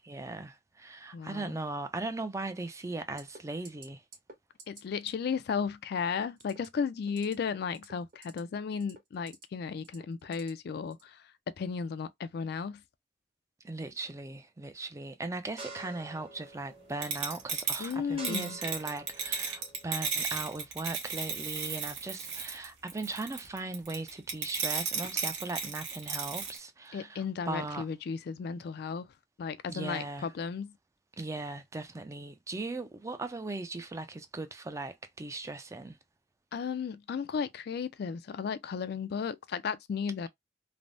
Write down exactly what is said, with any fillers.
Yeah. I don't Wow. know. I don't know why they see it as lazy. It's literally self-care. Like just because you don't like self-care doesn't mean like, you know, you can impose your opinions on everyone else. Literally, literally. And I guess it kind of helped with like burnout because oh, I've been feeling Mm. so like burnt out with work lately, and I've just I've been trying to find ways to de-stress, and obviously I feel like napping helps, It indirectly but reduces mental health, like as in like yeah, problems. yeah, definitely. Do you, what other ways do you feel like is good for like de-stressing? Um, I'm quite creative, so I like coloring books. Like that's new though.